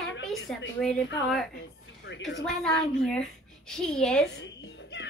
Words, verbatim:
can't be separated apart. Cause when I'm here, she is.